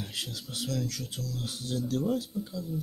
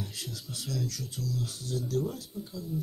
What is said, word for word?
Сейчас посмотрим, что там у нас за девайс показывает.